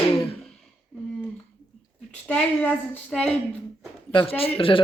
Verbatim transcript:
cztery razy cztery. Jak cztery